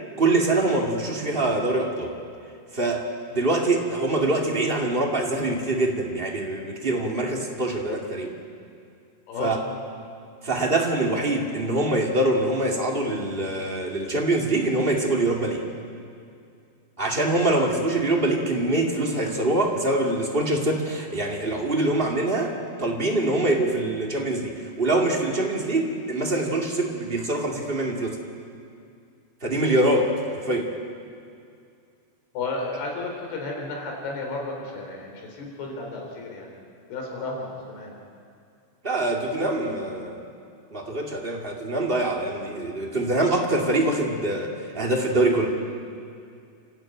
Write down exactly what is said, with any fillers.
كل سنه هم ما بيخشوش فيها دوري ابطال. فدلوقتي هم دلوقتي بعيد عن المربع الذهبي بكتير جدا، يعني بكتير، هم مركز ستاشر دلوقتي تقريبا. ف فهدفهم الوحيد ان هم يقدروا ان هم يصعدوا للتشامبيونز ليج، ان هم يكسبوا اليوروبا ليج، عشان هم لو ما كسبوش اليوروبا ليج كميه فلوس هيخسروها بسبب السبونسرشيب، يعني العقود اللي هم عاملينها طالبين ان هم يبقوا في الشامبيونز ليج، ولو مش في الشامبيونز ليج مثلا السبونسرشيب بيخسروا خمسين بالمية من فلوسهم، فدي مليارات حرفيا. هو عايز اقول لك توتنهام الناحيه الثانيه برضه مش مش هيسيب كل ده على خير، يعني في ناس منافقه توتنهام. لا توتنهام ما اعتقدش هتعمل حاجه، توتنهام ضايعه، يعني توتنهام اكتر فريق واخد اهداف في الدوري كله.